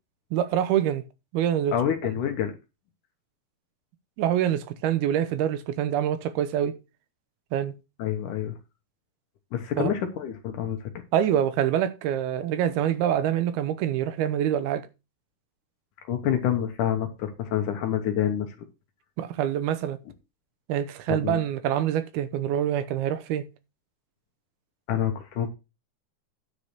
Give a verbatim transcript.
لا، راح ويجن ويجن اه، الاسكت- ويجن ويجن. راح ويجن الاسكتلندي ولعب في الدوري الاسكتلندي، عمل ماتش كويس قوي. فاهم. ايوه ايوه، بس كان ماشي كويس برضه عامل زي كده. ايوه، وخلي بالك آه، رجع الزمالك بقى بعدها، منه كان ممكن يروح ريال مدريد ولا حاجه. ممكن يكمل فعلا اكتر، مثلا زي محمد زيدان مثلا. ما خل... مثلا، يعني انت تتخيل بقى ان كان عمرو زكي كان يروح، يعني كان هيروح فين؟ انا كنت